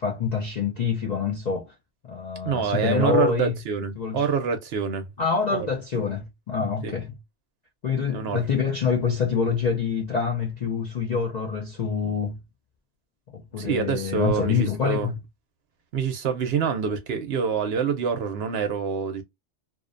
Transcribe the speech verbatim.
fantascientifico, non so, uh, No, è un horror supereroi, d'azione. tipologia. Horror azione. Ah, horror Horror. d'azione. Ah, Sì, ok. Quindi è un tu- a te horror. piacciono questa tipologia di trame più sugli horror e su... Sì, oppure, non adesso so, mi dimmi ci tu, quale... sto, mi ci sto avvicinando perché io a livello di horror non ero